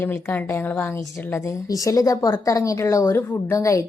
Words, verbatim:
മിൽക്കാണ് ഞങ്ങൾ വാങ്ങിച്ചിട്ടുള്ളത്. ഇശൽ ഇതാ പുറത്തിറങ്ങിയിട്ടുള്ള ഒരു ഫുഡും കഴിച്ചു